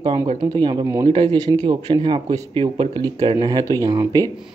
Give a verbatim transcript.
काम करता हूँ तो यहाँ पे मोनेटाइजेशन की ऑप्शन है, आपको इस पर ऊपर क्लिक करना है। तो यहाँ पे